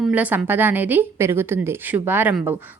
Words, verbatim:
సంపద అనేది పెరుగుతుంది. శుభారంభం.